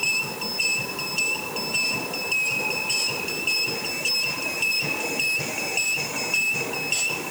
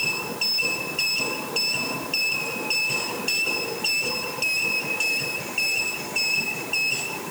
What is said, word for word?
(no speech)